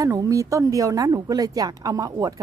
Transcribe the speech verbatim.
หนูมีต้นเดียวนะหนูก็เลยอยากเอามาอวด